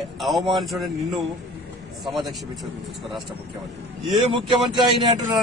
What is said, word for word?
అవమానించడం నిన్ను సమాజ క్షమించడం చూసుకున్న రాష్ట్ర ముఖ్యమంత్రి ఏ ముఖ్యమంత్రి అయినట్టు